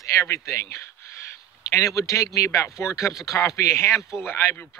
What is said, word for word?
everything. And it would take me about four cups of coffee, a handful of ibuprofen,